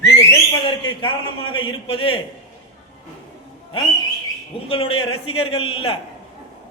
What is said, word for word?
நீங்க கேட்பதற்கு காரணமாக இருப்பது உங்களுடைய ரசிகர்கள் இல்ல,